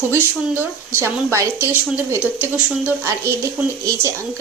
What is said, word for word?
খুবই সুন্দর, যেমন বাইরের থেকে সুন্দর ভেতর থেকেও সুন্দর। আর এই দেখুন, এই যে আঙ্কেল